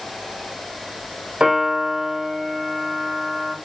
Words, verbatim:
(no speech)